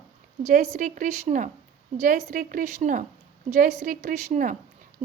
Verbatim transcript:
Jai Shri Krishna, Jai Shri Krishna, Jai Shri Krishna.